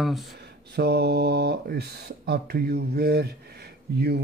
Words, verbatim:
So it's up to you where you